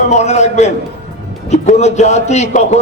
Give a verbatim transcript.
মনে রাখবেন যে কোন জাতি কখনো